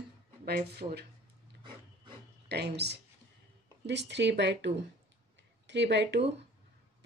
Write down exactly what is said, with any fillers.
by four times this three by two. three by two